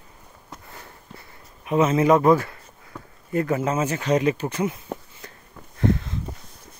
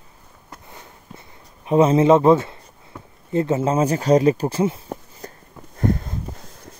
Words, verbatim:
अब हामी लगभग एक घन्टामा चाहिँ खैर लेक पुग्छौँ।